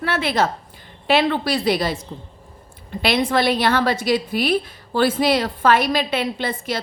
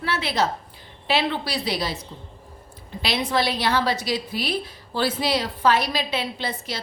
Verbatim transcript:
कितना देगा, ten rupees देगा इसको। टेंस वाले यहाँ बच गए थ्री और इसने फाइव में टेन प्लस किया